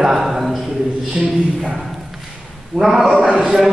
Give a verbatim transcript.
dagli svedesi, scientificamente. Una Madonna che sia